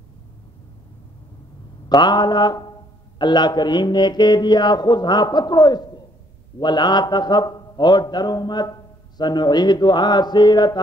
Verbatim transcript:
काला अल्लाह करीम ने कह दिया खुज़हा पकड़ो इसको, वला तखफ और डरो मत, सनुईदुहा सीरत